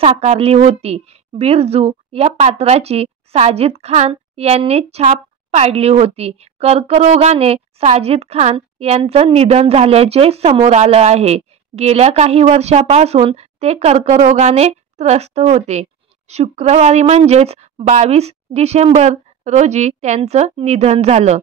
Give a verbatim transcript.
साकारली होती. बिरजू या पात्राची साजिद खान यांनी छाप पाडली होती. कर्करोगाने साजिद खान यांचं निधन झाल्याचे समोर आलं आहे. गेल्या काही वर्षापासून ते कर्करोगाने त्रस्त होते. शुक्रवारी म्हणजेच बावीस डिसेंबर रोजी त्यांचं निधन झालं.